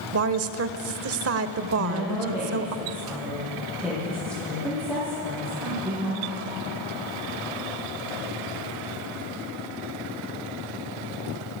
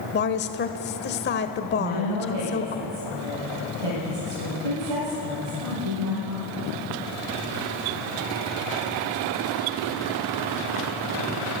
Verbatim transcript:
Marius thrusts aside the bar, which had so often.